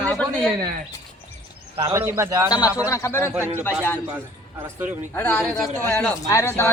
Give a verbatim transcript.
છોકરા ખબર રસ્તો